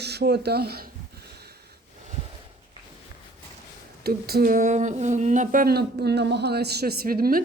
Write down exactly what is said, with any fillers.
що там? Тут, напевно, намагалась щось відмити.